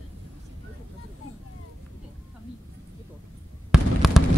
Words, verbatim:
(no speech)